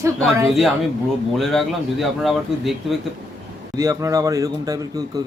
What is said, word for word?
যদি আমি বলে রাখলাম, যদি আপনারা আবার কেউ দেখতে দেখতে যদি আপনারা আবার এরকম টাইপের কেউ